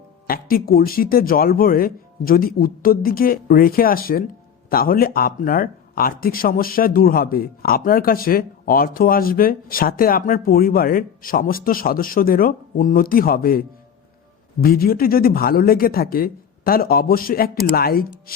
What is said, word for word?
একটি কলসিতে জল ভরে যদি উত্তর দিকে রেখে আসেন তাহলে আপনার আর্থিক সমস্যা দূর হবে, আপনার কাছে অর্থ আসবে, সাথে আপনার পরিবারের সমস্ত সদস্যদেরও উন্নতি হবে। ভিডিওটি যদি ভালো লেগে থাকে তাহলে অবশ্যই একটি লাইক